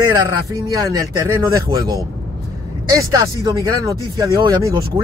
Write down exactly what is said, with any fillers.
a Rafinha en el terreno de juego. Esta ha sido mi gran noticia de hoy, amigos culés.